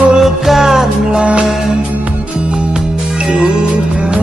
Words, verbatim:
Tuhan